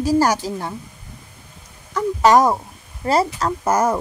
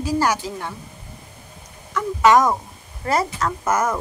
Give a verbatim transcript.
din natin ng ampaw. Red ampaw.